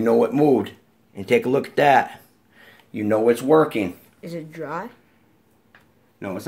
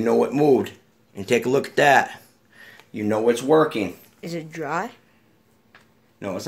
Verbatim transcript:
You know what moved. And take a look at that. You know it's working. Is it dry? No, it's not.